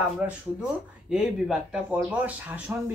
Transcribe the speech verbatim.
আমরা শুধু এই বিভাগটা পড়ব শাসন